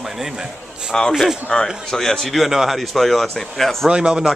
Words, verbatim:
My name then. Ah, okay. All right. So yes, you do know how do you spell your last name. Yes. Verlaine Melvin.